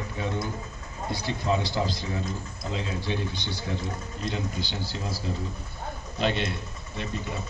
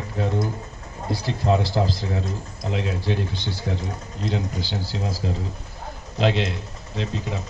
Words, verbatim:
గారు, district forest officer గారు, అలాగే జేడీ ఫిషరీస్ గారు, యూనియన్ ప్రెసిడెంట్ శ్రీనివాస్ గారు, అలాగే రేపు ఇక్కడ